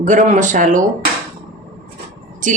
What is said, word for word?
ગરમ મસાલો,